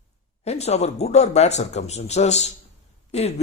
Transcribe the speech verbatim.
Hence, our good or bad circumstances is